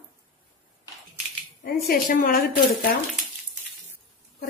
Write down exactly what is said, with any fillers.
അതിനുശേഷം മുളകിട്ട് കൊടുക്കാം.